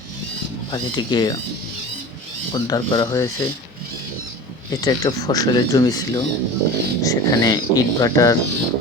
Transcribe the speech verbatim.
পাখিটিকে উদ্ধার করা হয়েছে। এটা একটা ফসলের জমি ছিল, সেখানে ইটভাটার